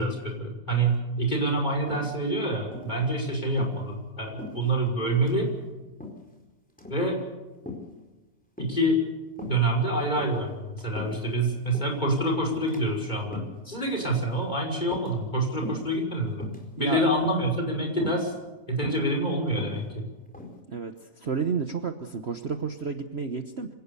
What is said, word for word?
biraz kötü. Hani iki dönem aynı dersi veriyor ya, bence işte şey yapmalı. Yani bunları bölmeli ve iki dönemde ayrı ayrı. Mesela işte biz mesela koştura koştura gidiyoruz şu anda. Siz de geçen sene o aynı şey olmadı mı? Koştura koştura gitmediniz mi? Birileri yani anlamıyorsa demek ki ders yeterince verimli olmuyor demek ki. Evet. Söylediğinde çok haklısın. Koştura koştura gitmeyi geçtim.